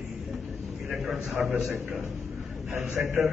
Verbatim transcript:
electronics hardware sector and sector